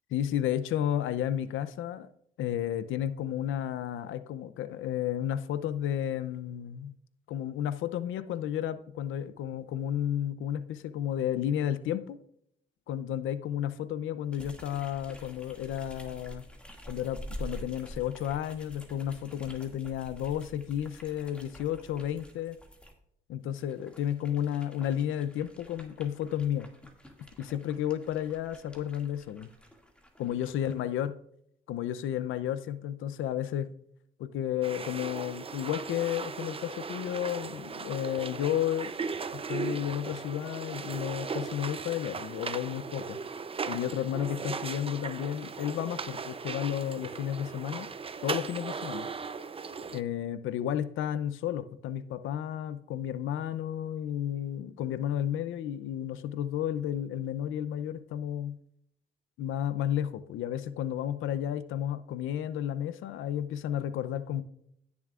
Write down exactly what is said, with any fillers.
Sí, sí, de hecho, allá en mi casa eh, tienen como una, hay como que, eh, unas fotos de, mm, como unas fotos mías cuando yo era, cuando, como, como, un, como una especie como de línea del tiempo, con, donde hay como una foto mía cuando yo estaba, cuando era, cuando era, cuando tenía, no sé, ocho años, después una foto cuando yo tenía doce quince dieciocho veinte. Entonces tienen como una, una línea del tiempo con, con fotos mías. Y siempre que voy para allá se acuerdan de eso, ¿no? Como yo soy el mayor, como yo soy el mayor siempre, entonces a veces, porque como igual que como el caso tuyo, eh, yo estoy en otra ciudad y no, casi no voy para allá, o voy muy poco. Y mi otro hermano que está estudiando también, él va más porque va los, los fines de semana, todos los fines de semana. Eh, pero igual están solos, pues, están mis papás con mi hermano y con mi hermano del medio y, y nosotros dos, el, del, el menor y el mayor, estamos más, más lejos, pues. Y a veces cuando vamos para allá y estamos comiendo en la mesa, ahí empiezan a recordar como,